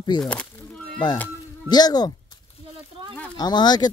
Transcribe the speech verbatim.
Rápido. Vaya. Diego. Vamos a ver qué